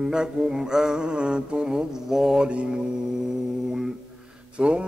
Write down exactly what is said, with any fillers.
إنكم أنتم الظالمون. ثم